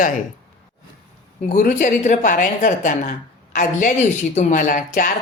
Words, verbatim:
आहे. गुरुचरित्र पारायण करताना आदल्या दिवशी तुम्हाला चार